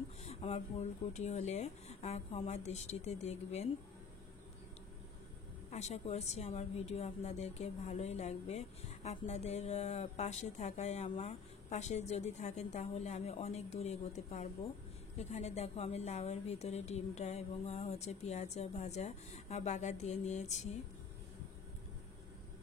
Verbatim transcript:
আমার ভুল ত্রুটি হলে ক্ষমার দৃষ্টিতে দেখবেন। আশা করছি আমার ভিডিও আপনাদেরকে ভালোই লাগবে। আপনাদের পাশে থাকায় আমার পাশে যদি থাকেন তাহলে আমি অনেক দূর এগোতে পারবো। এখানে দেখো আমি লাউয়ের ভিতরে ডিমটা এবং হচ্ছে পেঁয়াজ ভাজা বাগার দিয়ে নিয়েছি।